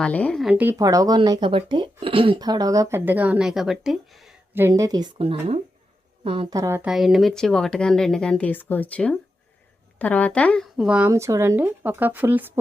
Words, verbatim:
అంటే ఈ పొడవుగా ఉన్నాయి కాబట్టి పొడవుగా పెద్దగా ఉన్నాయి కాబట్టి రెండే తీసుకున్నాను. తర్వాత ఎండుమిర్చి ఒకటి కానీ రెండు కానీ తీసుకోవచ్చు. తర్వాత వాము చూడండి, ఒక ఫుల్ స్పూన్